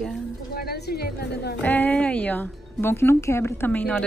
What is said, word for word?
Vou guardar desse jeito lá dentro do armário. É, aí, ó. Bom que não quebra também na hora